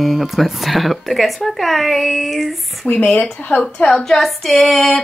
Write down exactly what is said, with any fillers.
That's messed up. So guess what, guys? We made it to Hotel Justin.